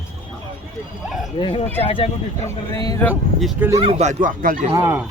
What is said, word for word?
चाचा को डिस्टर्ब कर रहे हैं इसके लिए मैं बाजू अक्कल दे। हाँ